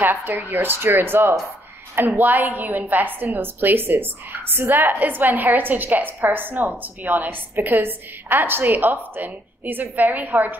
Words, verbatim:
after your stewards of, and why you invest in those places. So that is when heritage gets personal, to be honest, because actually often these are very hard